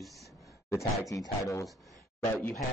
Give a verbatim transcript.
the tag team titles, but you have